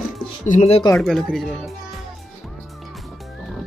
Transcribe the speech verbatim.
इसमें कार्ड पे फ्रिज में